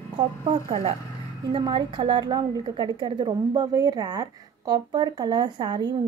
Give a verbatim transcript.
Copper colour இந்த மாதிரி கலர்லாம் உங்களுக்கு கிடைக்கிறது ரொம்பவே ரேர். Copper colour saree